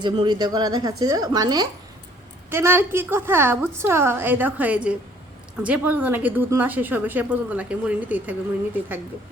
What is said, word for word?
যে মুড়িতে করা দেখাচ্ছে, মানে কেনার কি কথা বুঝছো? এই দেখো এই যে যে পর্যন্ত নাকি দুধ না শেষ হবে সে পর্যন্ত নাকি মুড়ি নিতেই থাকবে মুড়ি নিতেই থাকবে